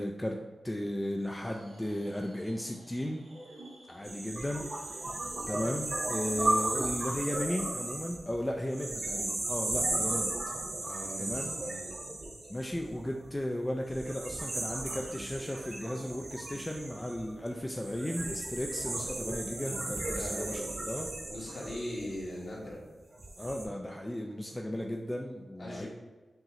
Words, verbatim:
كارت لحد أربعين ستين عادي جدا. تمام. آه اللي هي ميني عموما او لا هي ميد تقريبا. اه لا هي ميد. تمام ماشي. وجبت وانا كده كده اصلا كان عندي كارت الشاشه في الجهاز الورك ستيشن مع ال ألف وسبعين استريكس نسخه ثمانية جيجا. كارت السنه ما شاء الله. النسخه دي نادره. اه ده ده حقيقي نسخه جميله جدا.